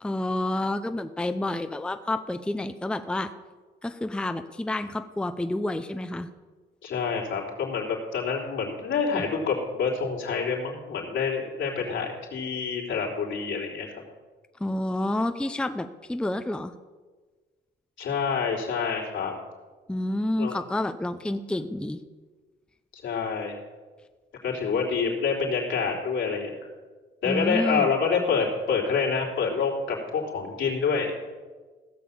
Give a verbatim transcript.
อ๋อ ก็เหมือนไปบ่อยแบบว่าพ่อเปิดที่ไหนก็แบบว่า ก็คือพาแบบที่บ้านครอบครัวไปด้วยใช่ไหมคะ? ใช่ครับ ก็เหมือนแบบตอนนั้นเหมือนได้ถ่ายรูปกับเบิร์ด ธงชัยด้วยมั้ง เหมือนได้ ได้ไปถ่ายที่สระบุรี อะไรอย่างเงี้ยครับ อ๋อ พี่ชอบแบบพี่เบิร์ดเหรอ? ใช่ ใช่ครับ อืม เเขาก็แบบร้องเพลงเก่งดี ใช่ แต่ก็ถือว่าดี ได้บรรยากาศด้วย อะไรเงี้ย แลอ้ืวก็ได้ เอ่อ เราม ก็ได้เปิด เปิด เขาเรียกอะไรนะ เปิดโลกกับพวกของกินด้วย